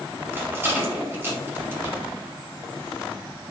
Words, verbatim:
(no speech)